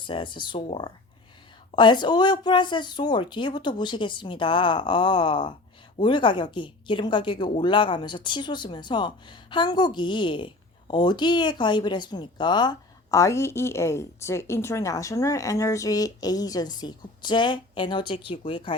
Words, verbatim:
soar. as oil prices soar 뒤에부터 보시겠습니다. 아, 오일 가격이 기름 가격이 올라가면서 치솟으면서 한국이 어디에 가입을 했습니까? 아이이에이 즉 International Energy Agency 국제 에너지 기구에 가입